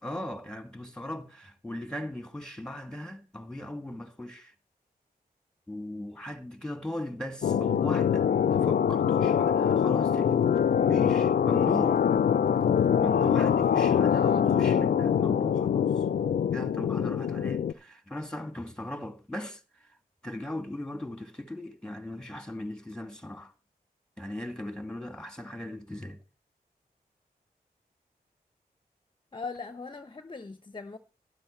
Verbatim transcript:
اه يعني كنت مستغرب. واللي كان يخش بعدها او هي اول ما تخش، وحد كده طالب بس او واحده تفكر تخش بعدها، خلاص تقفل. مفيش، ممنوع. ممنوع حد يخش بعدها او تخش منها، ممنوع خلاص. كده انت المحاضره راحت عليك. فانا الصراحه كنت مستغربه، بس ترجعي وتقولي برضه وتفتكري يعني مفيش احسن من الالتزام الصراحه. يعني هي اللي كانت بتعمله ده احسن حاجه، الالتزام. اه لا، هو انا بحب الالتزام.